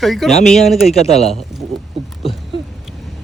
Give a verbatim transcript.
ഞാൻ മീൻ അങ്ങനെ കഴിക്കാത്ത ആളാ.